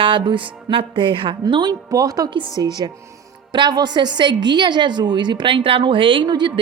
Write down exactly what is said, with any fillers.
na terra, não importa o que seja. Para você seguir a Jesus e para entrar no reino de Deus,